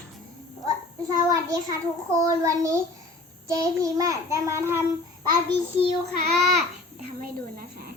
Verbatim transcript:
สวัสดีค่ะทุกคนวันนี้เจพีแม่จะมาทำบาร์บีคิวค่ะทำให้ดูนะคะ